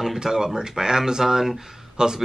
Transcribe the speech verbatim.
I'm going to be talking about merch by Amazon. Also